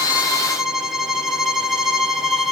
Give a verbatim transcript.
(no speech)